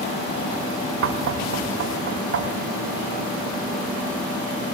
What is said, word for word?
(no speech)